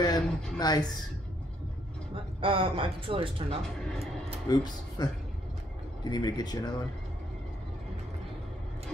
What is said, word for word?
And nice. Uh, my controller's turned off. Oops. Do you need me to get you another one?